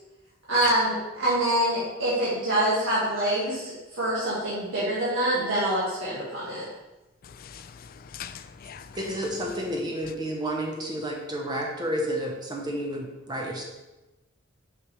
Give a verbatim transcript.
Um, and then if it does have legs for something bigger than that, then I'll expand upon it. Yeah. Is it something that you would be wanting to like direct, or is it a, something you would write yourself?